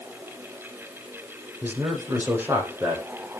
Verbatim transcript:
His nerves were so shocked that,